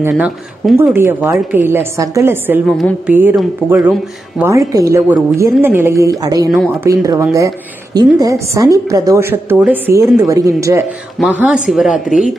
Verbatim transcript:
உங்களுடைய வாழ்க்கையில சகல செல்வமும் பேரும் புகழும் வாழ்க்கையில ஒரு உயர்ந்த நிலையை அடையணும் அப்படின்றவங்க இந்த சனி பிரதோஷத்தோடு சேர்ந்து வருகின்ற மகா சிவராத்திரியை